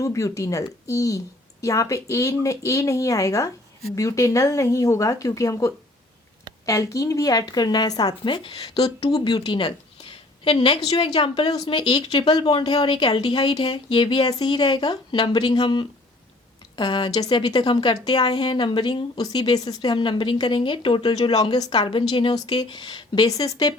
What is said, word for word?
Butanal, ई यहाँ पे ए न, ए नहीं आएगा, ब्यूटेनल नहीं होगा क्योंकि हमको एल्कीन भी ऐड करना है साथ में, तो टू ब्यूटेनल। फिर नेक्स्ट जो एग्जांपल है उसमें एक ट्रिपल बॉन्ड है और एक एल्डिहाइड है, ये भी ऐसे ही रहेगा। नंबरिंग हम जैसे अभी तक हम करते आए हैं नंबरिंग, उसी बेसिस पे हम नंबरिंग करेंगे। टोटल जो लॉन्गेस्ट कार्बन चेन है उसके बेसिस पे